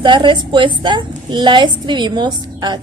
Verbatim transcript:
Esta respuesta la escribimos aquí.